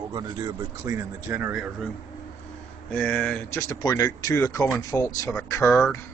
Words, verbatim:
We're going to do about cleaning the generator room. Uh, just to point out, two of the common faults have occurred.